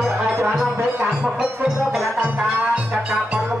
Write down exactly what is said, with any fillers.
อาจารย์น้องเพชรการมาพบซึ่งก็เป็นทางการจัดการ